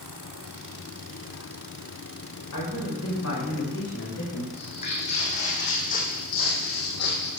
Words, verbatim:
I really think by imitation are different.